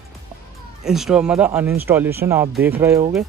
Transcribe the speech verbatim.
Install मतलब uninstallation आप देख रहे होगे।